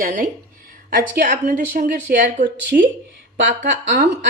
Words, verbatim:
জানাই। আজকে আপনাদের সঙ্গে শেয়ার করছি পাকা আম